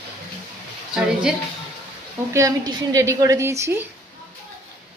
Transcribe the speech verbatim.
আর এই যে ওকে আমি টিফিন রেডি করে দিয়েছি।